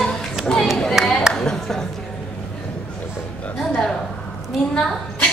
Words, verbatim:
なんだろう、みんな